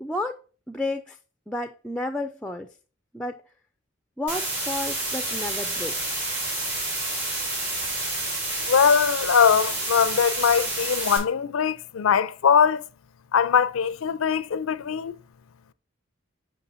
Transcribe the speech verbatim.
What breaks but never falls? But what falls but never breaks? Well, uh, uh, that might be morning breaks, night falls, and my patient breaks in between.